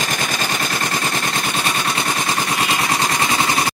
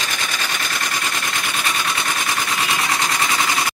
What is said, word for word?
(no speech)